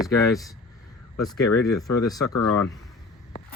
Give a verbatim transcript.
Guys, let's get ready to throw this sucker on.